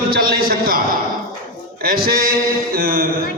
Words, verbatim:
चल नहीं सकता। ऐसे